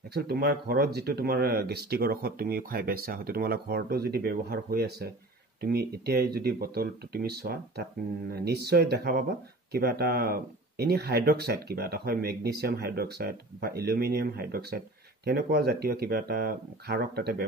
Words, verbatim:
actually তোমাৰ ঘৰত যিটো তোমাৰ গেষ্ট্ৰিকৰ ঔষধ তুমি খাই পাইছা হয়তো তোমাৰ ঘৰতো যদি ব্যৱহাৰ হৈ আছে তুমি এতিয়াই যদি বটলটো তুমি চোৱা তাত নিশ্চয় দেখা পাবা কিবা এটা এনি হাইড্ৰক্সাইড কিবা এটা হয় মেগনেছিয়াম হাইড্ৰক্সাইড বা এলুমিনিয়াম হাইড্ৰক্সাইড তেনেকুৱা জাতীয় কিবা এটা ক্ষাৰক তাতে